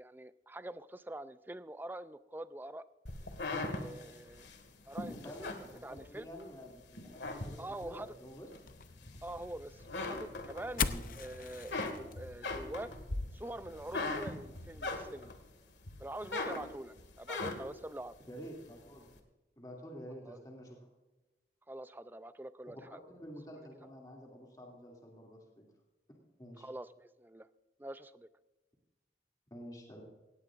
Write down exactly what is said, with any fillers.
يعني حاجه مختصره عن الفيلم واراء النقاد واراء اراء الناس عن الفيلم. اه وحاطط اه هو بس حاطط كمان جواه صور من العروض دي في الفيلم. فلو عاوز ممكن ابعتهولك ابعتهولك على الواتساب لو عاوز. يا ريت ابعتهولي يا ريت استنى اشوفه. خلاص حاضر ابعتهولك كل وقت حاجه. المسلسل كمان عايز ابقى ابص على المسلسل برضه فكره. خلاص باذن الله. ماشي يا صديقي. ماشي.